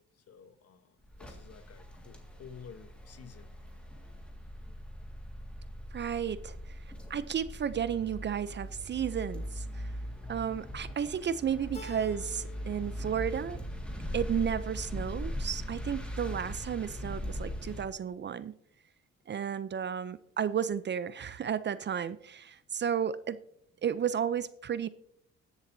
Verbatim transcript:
So uh, this is like a cooler season. Right. I keep forgetting you guys have seasons. Um, I, I think it's maybe because in Florida, it never snows. I think the last time it snowed was like two thousand one, and um, I wasn't there at that time. So it, it was always pretty